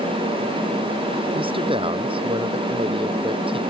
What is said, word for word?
Mister Downs, one of the committee of thirteen.